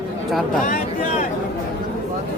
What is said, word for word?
চার দাঁত।